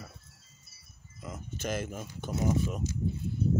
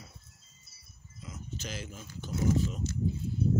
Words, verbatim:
Uh, tag don't come off, so